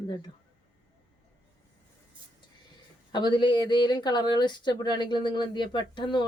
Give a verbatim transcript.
ഇതാട്ടോ. അപ്പോൾ ഇതിൽ ഏതെങ്കിലും കളറുകൾ ഇഷ്ടപ്പെടുകയാണെങ്കിൽ നിങ്ങൾ എന്ത് ചെയ്യുക, പെട്ടെന്ന്